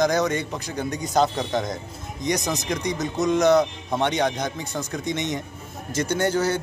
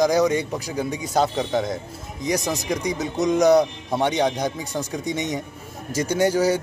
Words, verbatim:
रहे और एक पक्ष गंदगी साफ करता रहे। ये संस्कृति बिल्कुल हमारी आध्यात्मिक संस्कृति नहीं है। जितने जो है